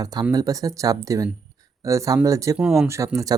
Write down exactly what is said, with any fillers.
আর thumbnail পাশে চাপ দেবেন। থাম্বনেলের যে কোনো অংশে আপনার চাপ